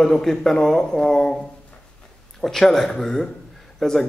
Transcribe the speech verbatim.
Tulajdonképpen a, a, a cselekvő ezek